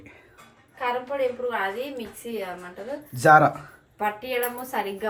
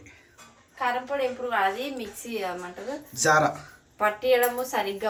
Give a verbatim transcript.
కారపొడి ఎప్పుడు అది మిక్సీ ఏమంటారు జారా పట్టియడము సరిగ్గా